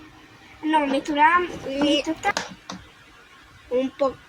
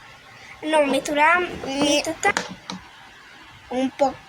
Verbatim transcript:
No, metterà, metterà un po'.